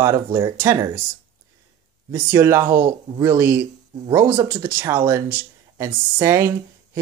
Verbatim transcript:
a lot of lyric tenors. Monsieur Laho really rose up to the challenge and sang